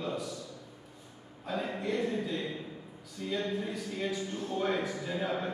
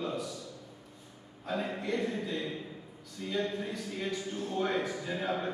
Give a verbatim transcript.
plus અને એ જ રીતે C H three C H two O H જેને આપણે